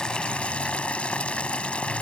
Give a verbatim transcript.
(no speech)